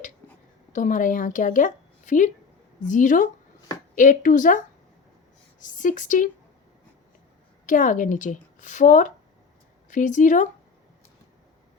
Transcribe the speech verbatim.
तो हमारा यहाँ क्या गया, फिर ज़ीरो, एट टू ज़ा सिक्सटीन, क्या आ गया नीचे फोर, फिर ज़ीरो,